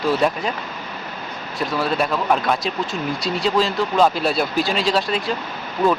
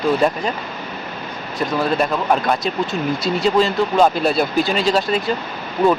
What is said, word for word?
তো দেখা যাক, সেটা তোমাদেরকে দেখাবো। আর গাছে প্রচুর নিচে নিচে পর্যন্ত পুরো আপেল আছে। পেছনে যে গাছটা দেখছো পুরো